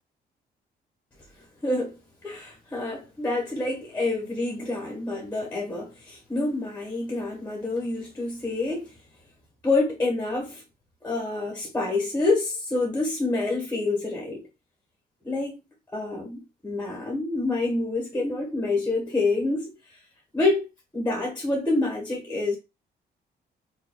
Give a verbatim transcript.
Uh, that's like every grandmother ever. No, my grandmother used to say, put enough uh, spices so the smell feels right. Like, um, ma'am, my nose cannot measure things, but that's what the magic is.